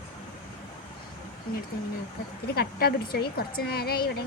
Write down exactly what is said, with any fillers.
ഇനി എടുത്ത് ഇങ്ങനെ വെക്കുക. ഇത് കട്ട പിടിച്ചോയി കുറച്ച് നേരമായി ഇവിടെ